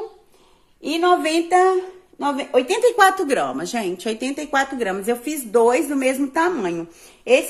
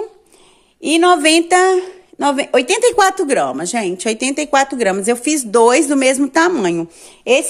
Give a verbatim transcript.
e noventa, oitenta e quatro gramas, gente, oitenta e quatro gramas. Eu fiz dois do mesmo tamanho. Esse